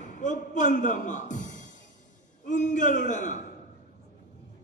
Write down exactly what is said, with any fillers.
ஒப்பந்தமா உங்களுடனா?